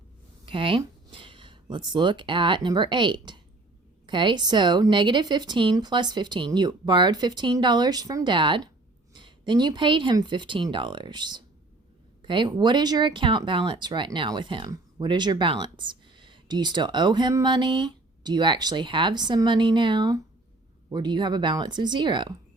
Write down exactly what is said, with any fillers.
Okay, let's look at number eight. Okay, so negative fifteen plus fifteen. You borrowed fifteen dollars from Dad. Then you paid him fifteen dollars. Okay, what is your account balance right now with him? What is your balance? Do you still owe him money? Do you actually have some money now? Or do you have a balance of zero?